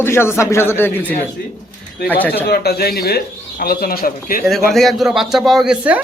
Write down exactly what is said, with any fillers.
পঁচিশ হাজার ছাব্বিশ হাজার টাকা কিনছিলেন। আচ্ছা আচ্ছা, আলোচনা সাপেক্ষে এদের ঘর থেকে এক জোড়া বাচ্চা পাওয়া গেছে।